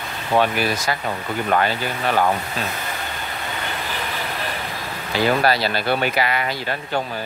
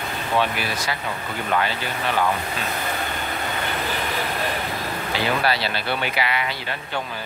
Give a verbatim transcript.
Khoan sắt rồi có kim loại nữa chứ nó lộn. Tại vì chúng ta nhìn này có Mica hay gì đó, nói chung mà